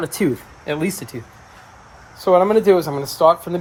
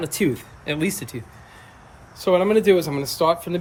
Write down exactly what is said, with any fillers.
a tooth, at least a tooth. So what I'm going to do is I'm going to start from the